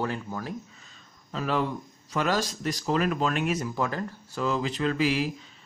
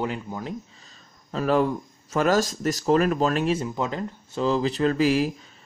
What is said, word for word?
covalent bonding. And uh, for us this covalent bonding is important, so which will be